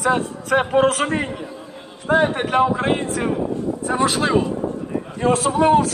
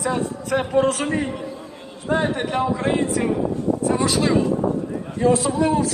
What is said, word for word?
Це, це порозуміння. Знаєте, для українців це важливо. І особливо в